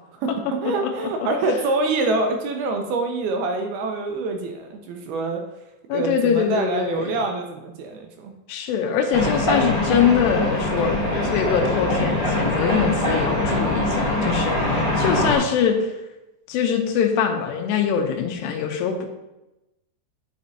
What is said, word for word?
而且综艺的就这种综艺的话，一般会恶剪，就是说，啊，呃，怎么对对对对带来流对对对，量就怎么剪那种。是，而且就算是真的说罪恶滔天，谴责用词也要注意一下，就是就算是就是罪犯吧，人家也有人权，有时候不